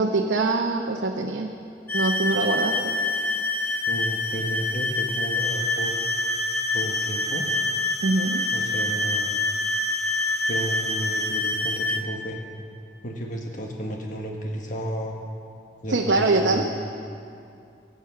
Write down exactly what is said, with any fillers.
Náutica, pues la tenía. No, tú no la guardaste. Mm, pues yo creo que como guardar por, por un tiempo. Uh-huh. O sea, pero no me recuerdo cuánto tiempo fue. Porque pues de todas formas yo no la utilizaba. Ya Sí, claro, yo también.